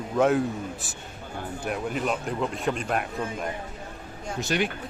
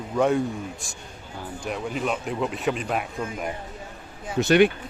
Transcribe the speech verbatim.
roads, and uh, when in luck they will be coming back from there. Yeah. Receiving?